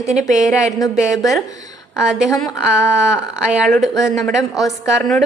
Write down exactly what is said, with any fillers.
അദ്ദേഹത്തിന്റെ പേരായിരുന്നു ബേബർ. അദ്ദേഹം അയാളോട് നമ്മുടെ ഓസ്കാറിനോട്